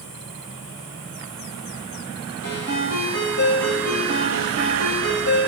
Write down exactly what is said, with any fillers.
(no speech)